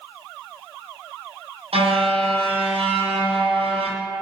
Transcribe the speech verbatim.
(no speech)